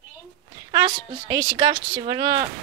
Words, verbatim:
А, если кажется, можно